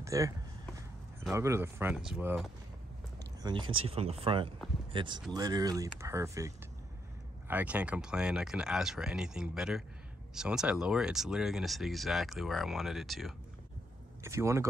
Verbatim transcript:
there. And I'll go to the front as well. And then you can see from the front, it's literally perfect. I can't complain. I couldn't ask for anything better. So once I lower it, it's literally gonna sit exactly where I wanted it to. If you wanna go